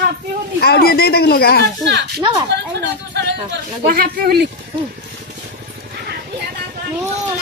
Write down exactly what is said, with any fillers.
ଆଉ ଟିକେ ଦେଇ ତାକୁ ଲଗା ନବା ହାପି ହୋଲି